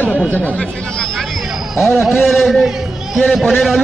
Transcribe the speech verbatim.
Ahora quiere, quiere poner a